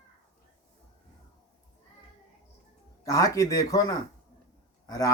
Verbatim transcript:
कहा कि देखो ना